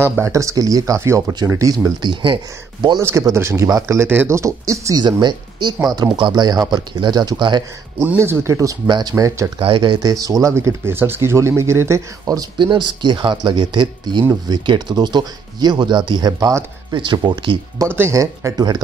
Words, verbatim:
Batters के लिए काफी अपॉर्चुनिटीज मिलती हैं। बॉलर्स के प्रदर्शन की बात कर लेते हैं दोस्तों। इस सीजन में एकमात्र मुकाबला यहां पर खेला जा चुका है। उन्नीस विकेट उस मैच में चटकाए गए थे, सोलह विकेट पेसर्स की झोली में गिरे थे और स्पिनर्स के हाथ लगे थे तीन विकेट। तो दोस्तों ये हो जाती है बात पिच रिपोर्ट की। बढ़ते हैं हेड टू हेड